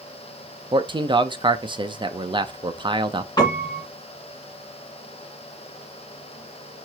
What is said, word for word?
Fourteen dogs' carcasses that were left were piled up.